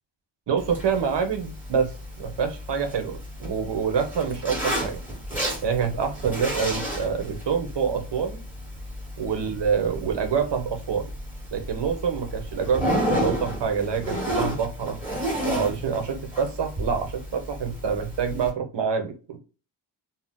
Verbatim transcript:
نقطة فيها معابد بس ما فيهاش حاجة حلوة، و- ورسمة مش أفضل حاجة. هي كانت أحسن ناس أنا جبتهم بتوع أسوان، وال... والأجواء بتاعت أسوان. لكن الأقصر ما كانش الأجواء بتاعت ألطف حاجة، اللي هي كانت كلها صحراء. عشان عشان تتفسح، لا عشان تتفسح أنت محتاج بقى تروح معابد.